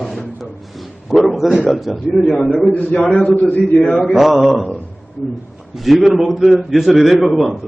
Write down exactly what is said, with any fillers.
ਗੁਰਮੁਖ ਦੀ ਗੱਲ ਚੱਲ ਜਿਹਨੂੰ ਜਾਣਦਾ ਕੋਈ ਜਿਸ ਜਾਣਿਆ ਤੋਂ ਤੁਸੀਂ ਜਿਆ ਆ ਗਿਆ ਹਾਂ ਹਾਂ ਜੀਵਨ ਮੁਕਤ ਜਿਸ ਹਿਰਦੇ ਭਗਵੰਤ